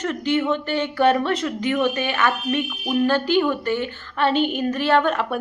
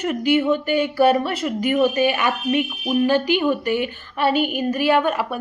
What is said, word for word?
शुद्धी होते, कर्मशुद्धी होते, आत्मिक उन्नती होते आणि इंद्रियावर आपण